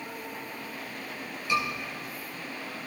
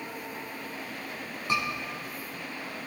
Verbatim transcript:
(no speech)